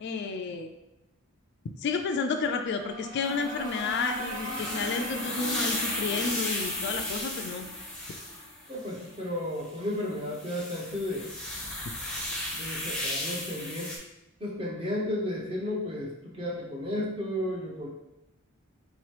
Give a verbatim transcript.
Eh, sigo pensando que rápido, porque es que una enfermedad y que sea lento, entonces uno va sufriendo y toda la cosa, pues no. No, pues, pero una enfermedad te da chance de, de sacar los pendientes, los pendientes, de decirlo, pues tú quédate con esto, yo con